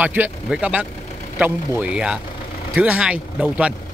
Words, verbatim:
trò chuyện với các bác trong buổi uh, thứ hai đầu tuần.